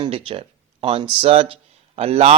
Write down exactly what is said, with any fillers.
expenditure on such a large